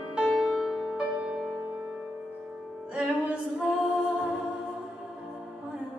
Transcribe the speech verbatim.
There was love.